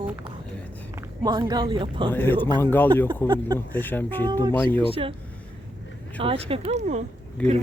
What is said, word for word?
Yok. Evet. Mangal yapan evet, yok. Evet, mangal yok. Muhteşem bir şey. Duman yok. Ağaç kakan mı? Gül